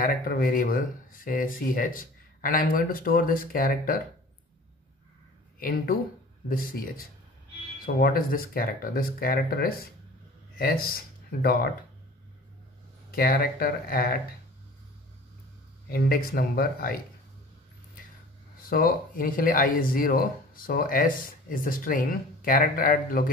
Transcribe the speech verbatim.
character variable, say ch, and I'm going to store this character into this ch. So what is this character? This character is s dot character at index number I. So initially I is zero, so s is the string, character at location